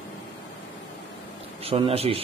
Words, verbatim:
সন্ন্যাসী